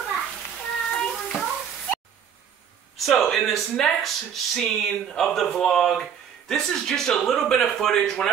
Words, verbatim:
So in this next scene of the vlog, this is just a little bit of footage whenever